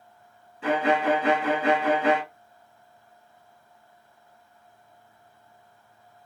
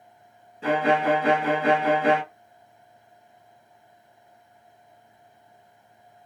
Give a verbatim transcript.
(no speech)